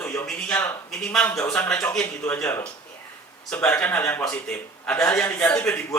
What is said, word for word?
Ya minimal minimal nggak usah ngerecokin gitu aja loh. Sebarkan hal yang positif. Ada hal yang negatif ya dibuang.